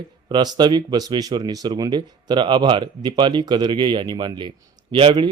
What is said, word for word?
प्रास्ताविक बसवेश्वर निसरगुंडे तर आभार दीपाली कदरगे यांनी मानले। यावेळी